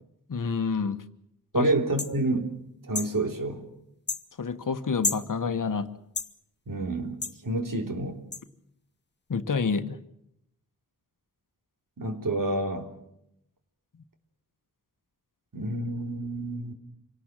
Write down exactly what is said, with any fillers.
うん。それ歌ってる楽しそうでしょ。それ幸福度バカ上がりだな。うん。気持ちいいと思歌いいね。う。あとは、うーん。